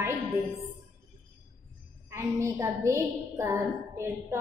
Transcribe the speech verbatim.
like this and make a big curve till top.